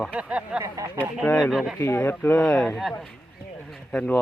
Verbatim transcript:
เฮ็ดเลยหลวงพี่เฮ็ดเลยเห็นบ่